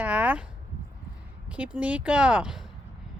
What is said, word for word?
จ้าคลิปนี้ก็